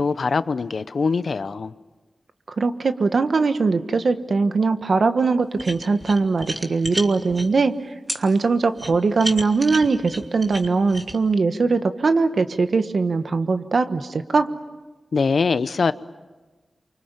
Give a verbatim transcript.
바라보는 게 도움이 돼요. 그렇게 부담감이 좀 느껴질 땐 그냥 바라보는 것도 괜찮다는 말이 되게 위로가 되는데, 감정적 거리감이나 혼란이 계속된다면 좀 예술을 더 편하게 즐길 수 있는 방법이 따로 있을까? 네, 있어요.